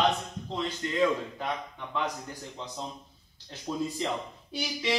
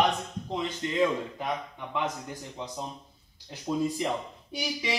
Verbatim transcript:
base com este Euler, tá? Na base dessa equação exponencial. E tem